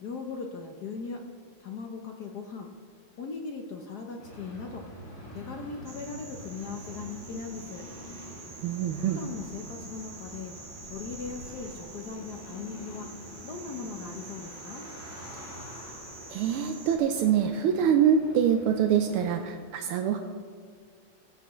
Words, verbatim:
ヨーグルトや牛乳、卵かけご飯、おにぎりとサラダチキンなど手軽に食べられる組み合わせが人気なんです。普段の生活の中で取り入れやすい食材やタイミングはどんなものがありそうですか？えーっとですね、普段っていうことでしたら朝ご